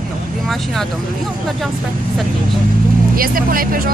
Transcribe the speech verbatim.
Nu, din mașina domnului. Eu mergeam spre serviciu. Este pulei pe jos?